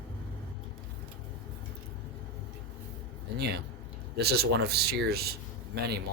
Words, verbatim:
And yeah, this is one of Sears' many